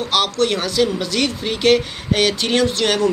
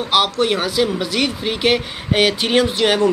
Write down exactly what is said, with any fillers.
आपको यहाँ से मज़ीद फ्री के एथेरियम्स जो है वो